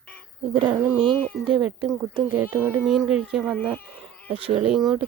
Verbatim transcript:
ഇവരാണ് മീനിൻ്റെ വെട്ടും കുത്തും കേട്ടുകൊണ്ട് മീൻ കഴിക്കാൻ വന്ന പക്ഷികൾ. ഇങ്ങോട്ട്